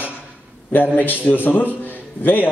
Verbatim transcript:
vermek istiyorsunuz veya